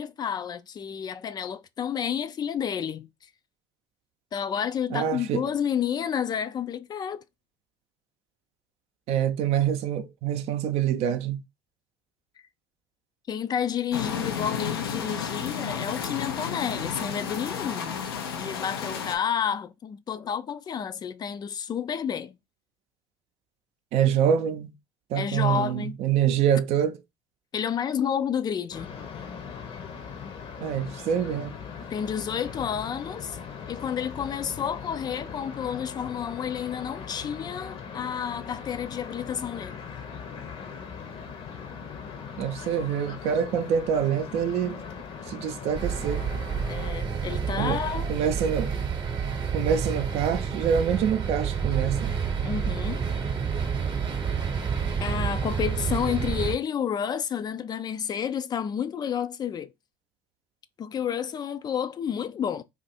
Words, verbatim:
fala que a Penélope também é filha dele. Então agora que ele tá Ah, com fe- duas meninas, é complicado. é, tem mais respo- responsabilidade. Quem tá dirigindo igual ele dirigia é o Kim Antonelli, sem medo nenhum de bater o carro, com total confiança. Ele tá indo super bem. É jovem, tá É com jovem. energia toda. Ele é o mais novo do grid. Aí, pra você ver. Tem dezoito anos. E quando ele começou a correr como piloto de Fórmula Um, ele ainda não tinha a carteira de habilitação dele. Dá pra você ver. O cara quando tem talento, ele se destaca cedo. É, ele Come- tá. Começa no, começa no kart, geralmente é no kart que começa. Uhum. A competição entre ele e o Russell dentro da Mercedes está muito legal de se ver. Porque o Russell é um piloto muito bom.